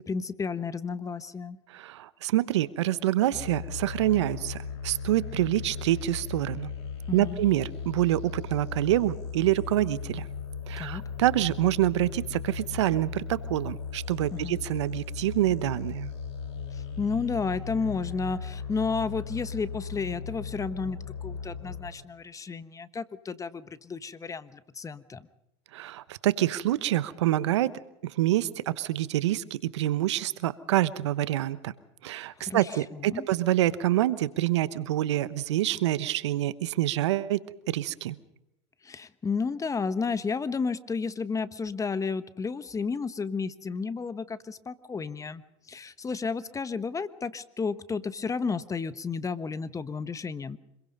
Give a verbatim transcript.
принципиальные разногласия? Смотри, разногласия сохраняются, стоит привлечь третью сторону. Мгм. Например, более опытного коллегу или руководителя. Так. Также можно обратиться к официальным протоколам, чтобы Мгм. опереться на объективные данные. Ну да, это можно. Ну а вот если после этого все равно нет какого-то однозначного решения, как вот тогда выбрать лучший вариант для пациента? В таких случаях помогает вместе обсудить риски и преимущества каждого варианта. Кстати, Хорошо. это позволяет команде принять более взвешенное решение и снижает риски. Ну да, знаешь, я вот думаю, что если бы мы обсуждали вот плюсы и минусы вместе, мне было бы как-то спокойнее. Слушай, а вот скажи, бывает так, что кто-то все равно остается недоволен итоговым решением?